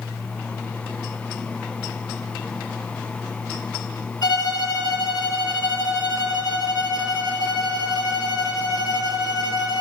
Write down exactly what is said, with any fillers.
(no speech)